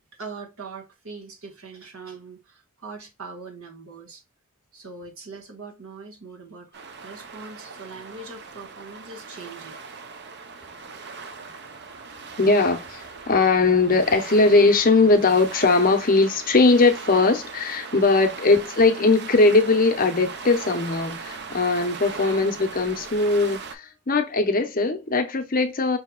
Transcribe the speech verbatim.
Uh, torque feels different from horsepower numbers. So it's less about noise, more about response. So language of performance is changing. Yeah, and acceleration without trauma feels strange at first, but it's like incredibly addictive somehow. And performance becomes smooth, not aggressive. That reflects our